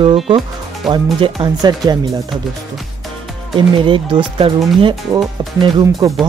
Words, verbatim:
लोगों को और मुझे आंसर क्या मिला था दोस्तों। ये मेरे एक दोस्त का रूम है, वो अपने रूम को बहुत